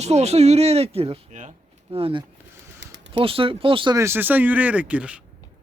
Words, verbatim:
Posta olsa yürüyerek gelir. Ya. Yani posta posta beslesen yürüyerek gelir.